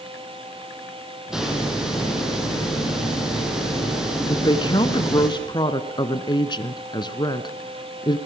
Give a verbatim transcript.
If they count the gross product of an agent as rent, it